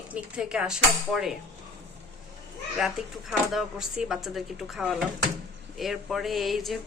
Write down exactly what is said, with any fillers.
Picnic থেকে আসার পরে রাতে একটু খাওয়া দাওয়া করছি, বাচ্চাদেরকে একটু খাওয়ালাম। এরপরে এই যে